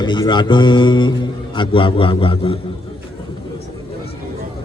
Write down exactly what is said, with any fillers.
mi ìràdún àgọ́ àgọ́ àgọ́ àgọ́